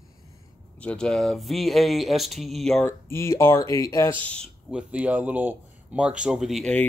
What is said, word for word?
Is it uh, V A S T E R E R A S with the uh, little marks over the A?